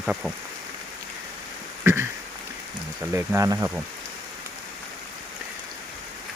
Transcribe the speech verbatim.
ครับผมก็เลิกงานนะครับผม